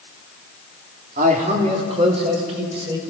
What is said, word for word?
I hung as close as keepsake